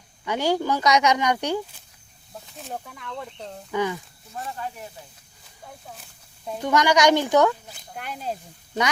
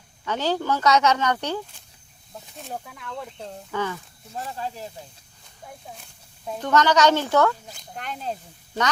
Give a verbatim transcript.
आणि मग काय करणार ती बघती लोकांना आवडतं. हां तुम्हाला काय द्यायचं आहे? तुम्हाला काय मिळतो? काय नाही.